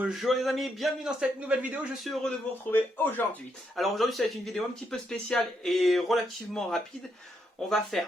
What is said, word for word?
Bonjour les amis, bienvenue dans cette nouvelle vidéo, je suis heureux de vous retrouver aujourd'hui. Alors aujourd'hui ça va être une vidéo un petit peu spéciale et relativement rapide. On va faire